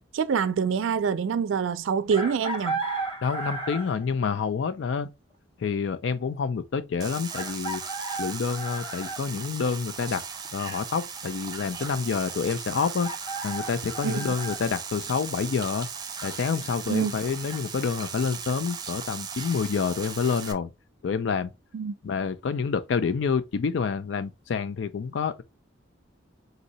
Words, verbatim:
Khiếp, làm từ mười hai giờ đến năm giờ là sáu tiếng nha em nhỉ? Đâu năm tiếng rồi, nhưng mà hầu hết là thì em cũng không được tới trễ lắm, tại vì lượng đơn ờ, tại vì có những đơn người ta đặt ờ, hỏa tốc, tại vì làm tới năm giờ là tụi em sẽ off á, là người ta sẽ có Ừ. những đơn người ta đặt từ sáu bảy giờ á, là sáng hôm sau tụi em Ừ. phải, nếu như một cái đơn là phải lên sớm cỡ tầm chín mười giờ tụi em phải lên rồi tụi em làm. Ừ. Mà có những đợt cao điểm như chị biết rồi mà, làm sàn thì cũng có